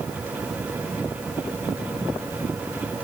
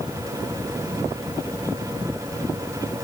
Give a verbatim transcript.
(no speech)